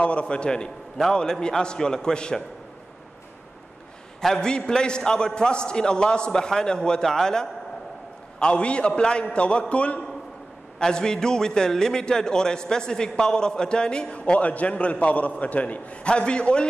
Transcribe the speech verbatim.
power of attorney. Now let me ask you all a question. Have we placed our trust in Allah subhanahu wa ta'ala? Are we applying tawakkul as we do with a limited or a specific power of attorney or a general power of attorney? Have we only